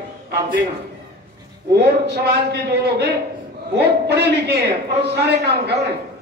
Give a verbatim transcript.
आप देखना और समाज के जो लोग हैं वो पढ़े लिखे हैं पर सारे काम कर रहे हैं।